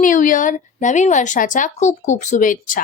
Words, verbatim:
New year, नवीन वर्षाच्या खूप खूप शुभेच्छा.